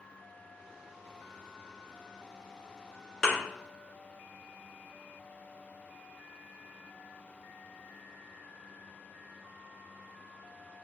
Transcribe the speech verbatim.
(no speech)